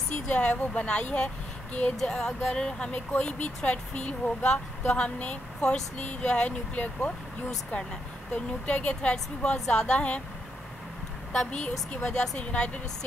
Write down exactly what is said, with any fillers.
Policy जो है वो बनाई है कि अगर हमें कोई भी थ्रेट फील होगा तो हमने फर्स्टली जो है न्यूक्लियर को यूज़ करना है। तो न्यूक्लियर के थ्रेट्स भी बहुत ज़्यादा हैं, तभी उसकी वजह से यूनाइटेड